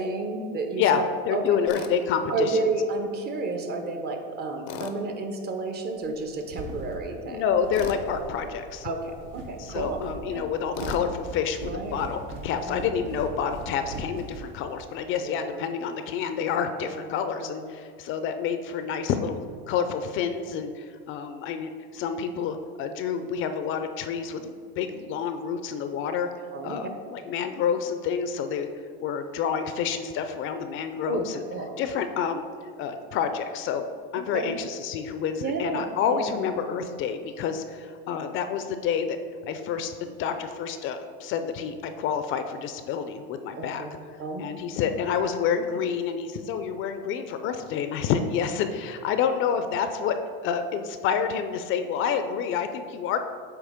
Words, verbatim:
That you yeah, they're okay. doing Earth Day competitions. They, I'm curious, are they like um, permanent installations or just a temporary thing? No, they're like art projects. Okay, okay. So, um, you know, with all the colorful fish with right. the bottle caps. I didn't even know bottle caps came in different colors, but I guess, yeah, depending on the can, they are different colors. And so that made for nice little colorful fins. And um, I mean, some people uh, drew, we have a lot of trees with big long roots in the water, uh, like mangroves and things. So they were drawing fish and stuff around the mangroves and different um, uh, projects. So I'm very anxious to see who wins it. And I always remember Earth Day because uh, that was the day that I first, the doctor first uh, said that he, I qualified for disability with my back. And he said, and I was wearing green, and he says, oh, you're wearing green for Earth Day? And I said, yes. And I don't know if that's what uh, inspired him to say, well, I agree, I think you are